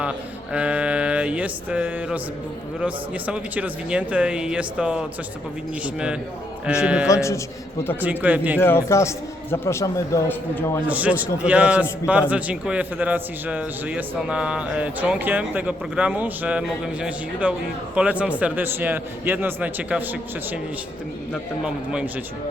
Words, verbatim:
jest roz, roz, niesamowicie rozwinięte i jest to coś, co powinniśmy... Musimy kończyć, bo to krótki wideokast. Zapraszamy do współdziałania z Polską Federacją Szpitali. Ja bardzo dziękuję Federacji, że, że jest ona członkiem tego programu, że mogłem wziąć udział i polecam Super. serdecznie. Jedno z najciekawszych przedsięwzięć w tym, na ten moment w moim życiu.